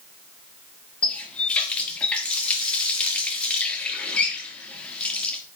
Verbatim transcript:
(no speech)